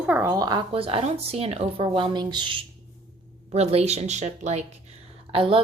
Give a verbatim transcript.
Overall, Aquas, I don't see an overwhelming sh relationship. Like, I love